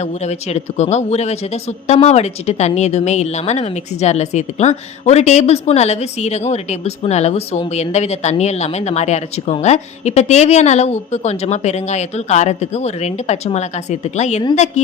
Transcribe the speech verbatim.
ஊற வச்சு எடுத்துக்கோங்க. ஊற வச்சதை சுத்தமாக வடிச்சிட்டு தண்ணி எதுவுமே இல்லாமல் நம்ம மிக்ஸி ஜாரில் சேர்த்துக்கலாம். ஒரு டேபிள் ஸ்பூன் அளவு சீரகம், ஒரு டேபிள் ஸ்பூன் அளவு சோம்பு, எந்தவித தண்ணியும் இல்லாமல் இந்த மாதிரி அரைச்சிக்கோங்க. இப்போ தேவையான அளவு உப்பு, கொஞ்சமாக பெருங்காயத்தூள், காரத்துக்கு ஒரு ரெண்டு பச்சை மிளகாய் சேர்த்துக்கலாம். எந்த